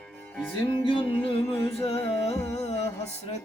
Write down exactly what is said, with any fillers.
Bizim gönlümüze hasret